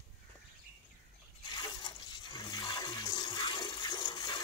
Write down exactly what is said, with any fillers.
(no speech)